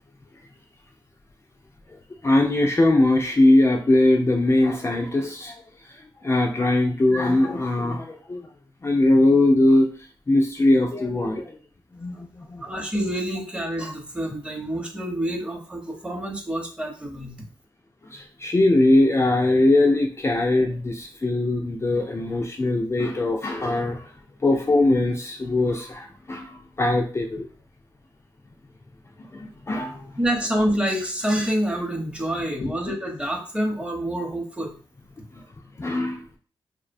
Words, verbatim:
And Yoshimo, she uh, played the main scientist, uh, trying to un- uh, unravel the mystery of the void. Uh, she really carried the film. The emotional weight of her performance was palpable. She re- uh, really carried this film. The emotional weight of her performance was palpable. That sounds like something I would enjoy. Was it a dark film or more hopeful?